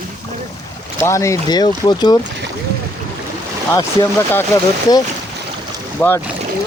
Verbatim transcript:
পানির ঢেউ প্রচুর। আসছি আমরা কাঁকড়া ধরতে, বাট